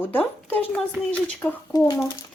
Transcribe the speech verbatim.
теж на знижечках Комо.